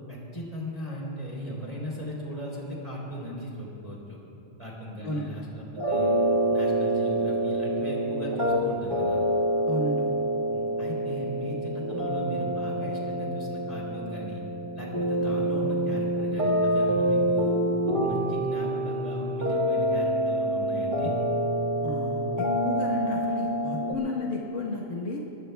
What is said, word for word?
ఖచ్చితంగా అంటే ఎవరైనా సరే చూడాల్సింది కార్టూన్ అని చెప్పుకోవచ్చు. కార్టూన్ గాని, అవునండి. లేకపోతే నేషనల్ జియోగ్రఫీ ఇలాంటివి ఎక్కువగా చూస్తూ ఉంటారు కదా! అవునండి. అవును. హ్మ్. అయితే మీ చిన్నతనంలో మీరు బాగా ఇష్టంగా చూసిన కార్టూన్ గాని, లేకపోతే దానిలో ఉన్న క్యారెక్టర్ గాని అవేమన్నా మీకు ఒక మంచి జ్ఞాపకంగా మిగిలిపోయిన క్యారెక్టర్‌లేమన్నా ఉన్నాయండి? ఆ! ఎక్కువగానండి అసలు ఈ కార్టూన్ అన్నది ఎక్కువండి నాకండి.